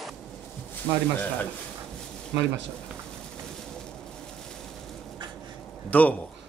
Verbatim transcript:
回りました、えーはい、回りました。どうも